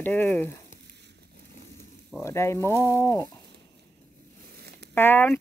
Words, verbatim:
เด้อบ่ได้โม้ปลา